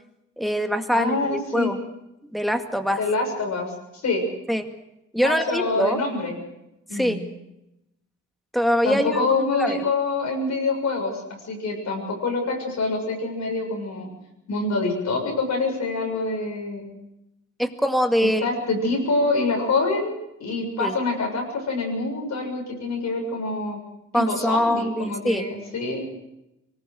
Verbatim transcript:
eh, basada en el Ay, videojuego sí, de Last of The Us. Last of Us, sí. Sí, yo no la he Caso de visto nombre. sí. Ujú. Todavía yo Tampoco no la veo. ubico en videojuegos, así que tampoco lo cacho, solo sé que es medio como mundo distópico, parece algo de Es como que de está este tipo y la joven y pasa sí, una catástrofe en el mundo, algo que tiene que ver como con tipo zombie, zombies, como sí. que sí.